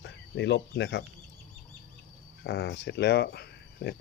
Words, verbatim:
นี่ลบนะครับอ่าเสร็จแล้ว